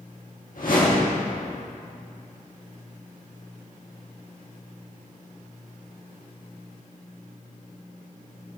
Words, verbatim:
(no speech)